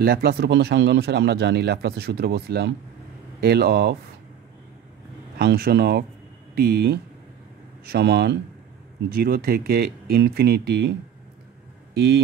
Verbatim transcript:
Laplace রূপান্তর সংজ্ঞা অনুসারে আমরা জানি ল্যাপ্লাসের সূত্র বলছিলাম এল অফ ফাংশন অফ টি সমান জিরো থেকে ইনফিনিটি ই